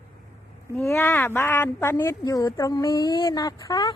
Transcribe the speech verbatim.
เนี่ยบ้านป้านิดอยู่ตรงนี้นะคะ